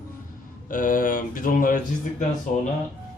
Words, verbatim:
Ee, bidonlara dizdikten sonra